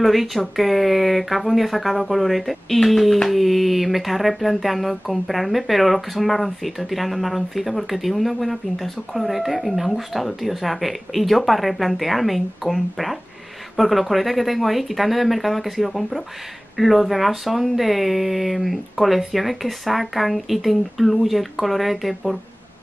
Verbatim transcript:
Lo dicho, que Carbon Día ha sacado colorete y me está replanteando comprarme, pero los que son marroncitos, tirando marroncito, porque tiene una buena pinta esos coloretes y me han gustado, tío. O sea que, y yo para replantearme en comprar, porque los coloretes que tengo ahí, quitando del Mercadona que sí lo compro, los demás son de colecciones que sacan y te incluye el colorete por